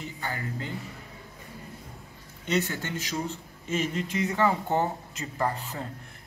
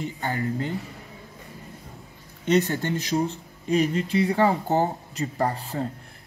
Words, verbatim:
allumé et certaines choses, et il utilisera encore du parfum.